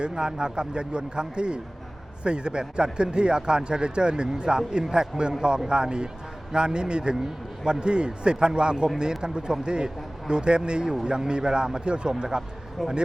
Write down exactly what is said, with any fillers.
งานมหกรรมยานยนต์ครั้งที่สี่สิบเอ็ดจัดขึ้นที่อาคาร Challenger หนึ่งสาม Impact เมืองทองธานีงานนี้มีถึงวันที่สิบธันวาคมนี้ท่านผู้ชมที่ดูเทปนี้อยู่ยังมีเวลามาเที่ยวชมนะครับอันนี้